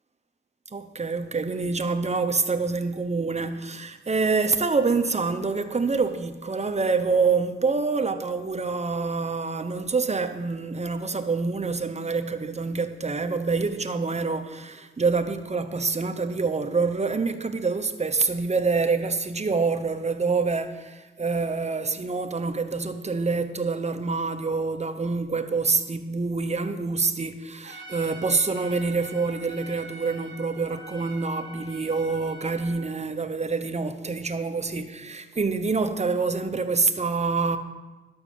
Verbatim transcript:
Ok, ok, quindi diciamo abbiamo questa cosa in comune. Eh, stavo pensando che quando ero piccola avevo un po' la paura, non so se mh, è una cosa comune o se magari è capitato anche a te, vabbè, io diciamo ero già da piccola appassionata di horror e mi è capitato spesso di vedere i classici horror dove eh, si notano che da sotto il letto, dall'armadio, da comunque posti bui e angusti eh, possono venire fuori delle creature non proprio raccomandabili o carine da vedere di notte, diciamo così. Quindi di notte avevo sempre questa